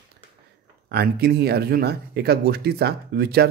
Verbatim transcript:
आणखीनही अर्जुना एका गोष्टीचा विचार